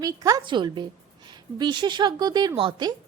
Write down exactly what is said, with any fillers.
সমীক্ষা চলবে। বিশেষজ্ঞদের মতে